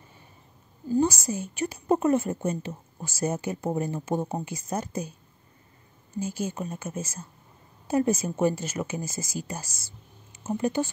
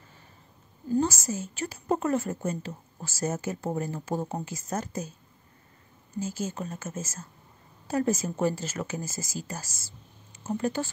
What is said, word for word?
No sé, yo tampoco lo frecuento. O sea que el pobre no pudo conquistarte. Negué con la cabeza. Tal vez encuentres lo que necesitas. Completó su